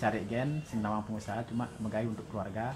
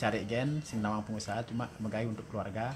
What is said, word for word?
cari gen sing nama pengusaha cuma megai untuk keluarga.